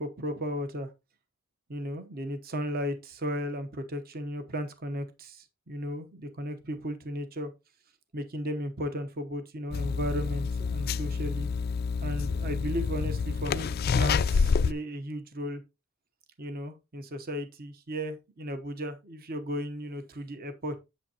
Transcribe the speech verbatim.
for proper water. You know, they need sunlight, soil, and protection. You know, plants connect, you know, they connect people to nature, making them important for both, you know, environment and socially. And I believe, honestly, for me, plants play a huge role, you know, in society. Here in Abuja, if you're going, you know, through the airport,